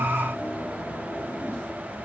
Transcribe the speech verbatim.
(no speech)